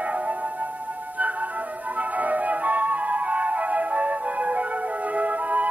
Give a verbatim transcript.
(no speech)